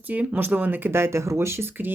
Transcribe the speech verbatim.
Можливо, не кидайте гроші скрізь.